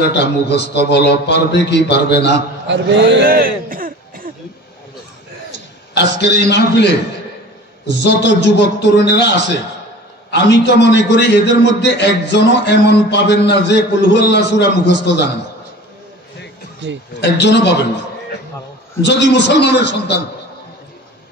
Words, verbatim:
এটা মুখস্থ বলো, পারবে কি পারবে না? পারবে। আজকের এই মাহফিলে যত যুবক তরুণেরা আছে, আমি তো মনে করি এদের মধ্যে একজনও এমন পাবেন না যে কুল হুয়াল্লাহ সূরা মুখস্থ জানে না, একজনও পাবেন না যদি মুসলমানের সন্তান।